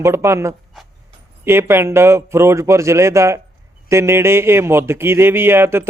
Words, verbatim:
ਬੜਪੰਨ ਇਹ ਪਿੰਡ ਫਿਰੋਜ਼ਪੁਰ ਜ਼ਿਲ੍ਹੇ ਦਾ ਤੇ ਨੇੜੇ ਇਹ ਮੁੱਦਕੀ ਦੇ ਵੀ ਹੈ ਤੇ